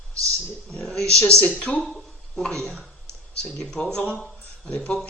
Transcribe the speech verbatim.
La richesse est tout ou rien. C'est des pauvres, à l'époque,